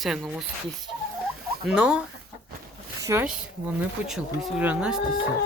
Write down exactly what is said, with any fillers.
ценному скість. Но щось вони почали вже нестися.